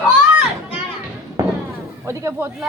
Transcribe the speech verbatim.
ওদিকে বদলা